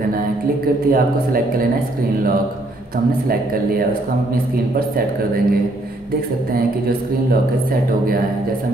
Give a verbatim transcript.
लेना है। क्लिक करते ही आपको सेलेक्ट कर लेना है स्क्रीन लॉक। तो हमने सेलेक्ट कर लिया, उसको हम अपनी स्क्रीन पर सेट कर देंगे। देख सकते हैं कि जो स्क्रीन लॉक है सेट हो गया है। जैसा